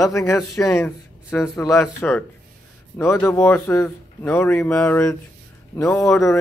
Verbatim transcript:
Nothing has changed since the last search. No divorces, no remarriage, no ordering.